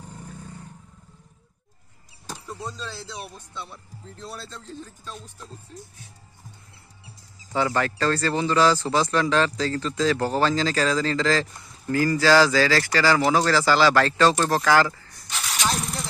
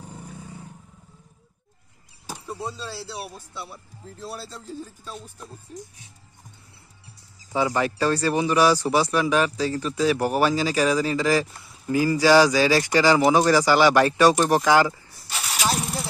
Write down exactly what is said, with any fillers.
তো বন্ধুরা এই যে অবস্থা, আমার ভিডিও বানাইতে আমি কি অবস্থা করছি। তার বাইকটা হয়েছে বন্ধুরা সুপার স্প্লেন্ডার, তে কিন্তু তে ভগবান জানে কেন জানি এটারে নিনজা জেড এক্স টেন আর মনে করে চালা। বাইকটাও কইব কার